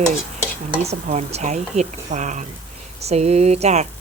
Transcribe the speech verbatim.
วันนี้สมพรใช้เห็ดฟางซื้อจาก